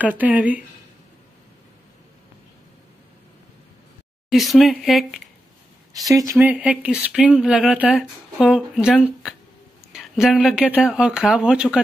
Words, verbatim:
करते हैं अभी। इसमें एक स्विच में एक स्प्रिंग लगा था, वो जंग जंग लग गया था और खराब हो चुका